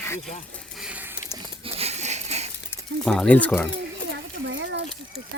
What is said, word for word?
ಹಾಂ ನಿಲ್ಸ್ಕೊಳ್ಳೋಣ.